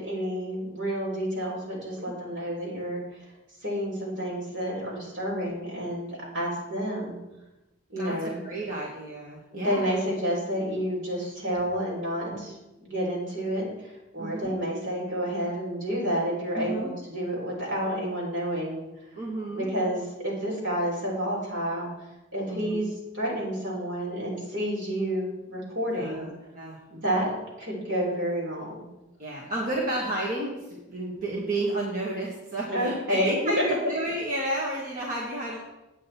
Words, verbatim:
any real details, but just let them know that you're seeing some things that are disturbing and ask them, you That's a know, great idea. they may Yeah. suggest that you just tell and not get into it, or they Mhm. may say go ahead and do that if you're able Mhm. to do it without anyone knowing. Mhm. Because if this guy is so volatile, if Mhm. he's threatening someone and sees you recording, Yeah, yeah, mhm. that could go very wrong. Yeah, I'm good about hiding s and be and being unnoticed, so I think Okay. I could do it, you know, or, you know, hide behind a